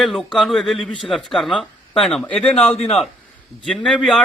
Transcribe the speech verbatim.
ਲੋਕਾਂ ਨੂੰ ਇਹਦੇ ਲਈ ਵੀ ਸੰਘਰਸ਼ ਕਰਨਾ ਪੈਣਾ। ਇਹਦੇ ਨਾਲ ਦੀ ਨਾਲ ਜਿੰਨੇ ਵੀ